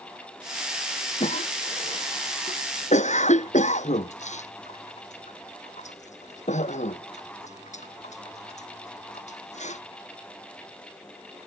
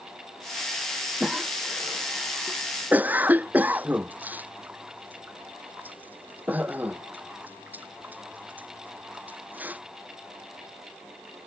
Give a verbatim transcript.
(no speech)